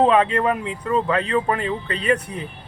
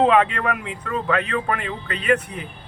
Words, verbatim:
આગેવાન મિત્રો ભાઈઓ પણ એવું કહીએ છીએ